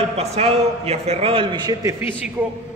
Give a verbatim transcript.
al pasado y aferrada al billete físico